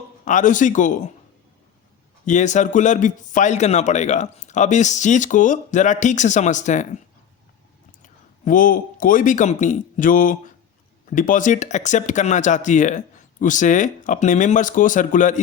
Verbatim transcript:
R O सी को ये circular भी फाइल करना पड़ेगा। अब इस चीज़ को ज़रा ठीक से समझते हैं। वो कोई भी कंपनी जो डिपॉजिट एक्सेप्ट करना चाहती है उसे अपने मेंबर्स को सर्कुलर